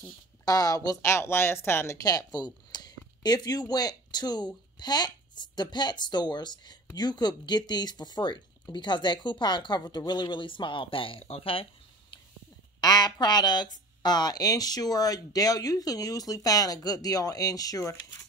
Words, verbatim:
uh, was out last time, the cat food. If you went to pets, the pet stores, you could get these for free because that coupon covered the really, really small bag, okay? Eye products, uh, Ensure. Dale, you can usually find a good deal on Ensure.